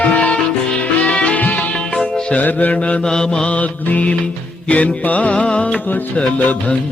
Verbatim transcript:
ശരണനാമാഗ്നിയിൽ N പാപശലഭങ്ങൾ